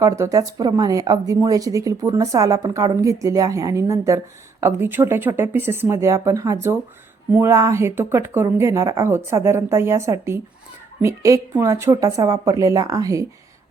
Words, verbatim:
काढतो त्याचप्रमाणे अगदी मुळ्याची देखील पूर्ण साल आपण काढून घेतलेली आहे आणि नंतर अगदी छोट्या छोट्या पीसेसमध्ये आपण हा जो मुळा आहे तो कट करून घेणार आहोत। साधारणतः यासाठी मी एक मुळा छोटासा वापरलेला आहे